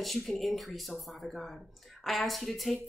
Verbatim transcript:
that you can increase, oh Father God. I ask you to take